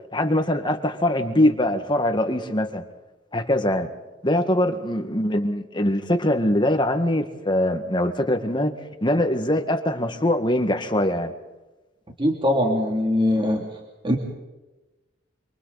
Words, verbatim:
لحد مثلا افتح فرع كبير بقى، الفرع الرئيسي مثلا، هكذا يعني. ده يعتبر م- من الفكره اللي دايره عني في، او الفكره في دماغي، ان انا ازاي افتح مشروع وينجح شويه يعني. اكيد طبعا يعني.